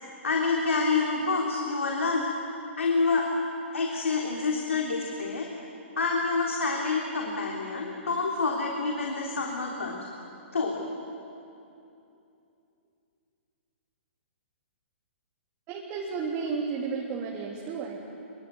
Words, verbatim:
I will carry your books, your lunch, and your ex- existential despair. I'm your silent companion. Don't forget me when the summer comes. So, Vehicles would be incredible comedians too, I think.